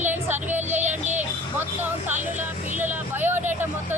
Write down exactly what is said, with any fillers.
సర్వేలు చేయండి, మొత్తం తల్లుల పిల్లల బయోడేటా మొత్తం